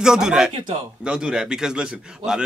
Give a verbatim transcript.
Don't do that. I like it though. Don't do that because listen, a lot of